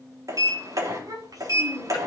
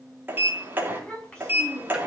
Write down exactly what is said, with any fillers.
Puppy.